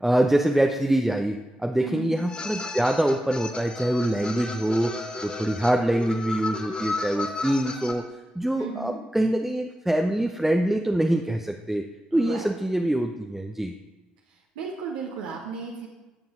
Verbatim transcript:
अ, जैसे web series आई, अब देखेंगे यहाँ थोड़ा ज़्यादा ओपन होता है, चाहे वो लैंग्वेज हो, वो थोड़ी हार्ड लैंग्वेज भी यूज़ होती है, चाहे वो सीन्स हों, जो आप कहीं न कहीं एक फैमिली फ्रेंडली तो नहीं कह सकते। तो ये सब राइट। चीज़ें भी होती हैं। जी। बिल्कुल, बिल्कुल, आपने